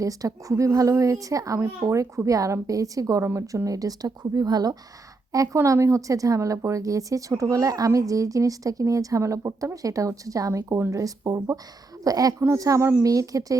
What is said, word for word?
ড্রেসটা খুবই ভালো হয়েছে, আমি পরে খুবই আরাম পেয়েছি। গরমের জন্য এই ড্রেসটা খুবই ভালো। এখন আমি হচ্ছে ঝামেলা পড়ে গিয়েছি। ছোটোবেলায় আমি যেই জিনিসটাকে নিয়ে ঝামেলা পড়তাম সেটা হচ্ছে যে আমি কোন ড্রেস পরবো। তো এখন হচ্ছে আমার মেয়ের ক্ষেত্রে